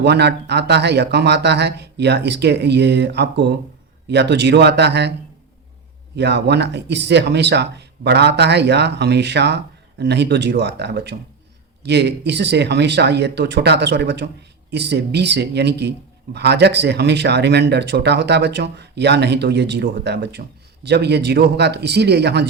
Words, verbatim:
One आता है या कम आता है, या इसके ये आपको या तो जीरो आता है या वन, इससे हमेशा बड़ा आता है या हमेशा नहीं तो जीरो आता है बच्चों। ये इससे हमेशा, ये तो छोटा आता है सॉरी बच्चों, इससे बी से यानी कि भाजक से हमेशा रिमाइंडर छोटा होता है बच्चों, या नहीं तो ये जीरो होता है बच्चों। जब ये जीरो होगा तो इसीलिए यहाँ